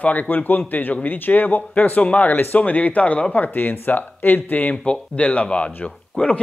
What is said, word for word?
fare quel conteggio che vi dicevo per sommare le somme di ritardo alla partenza e il tempo del lavaggio. Quello che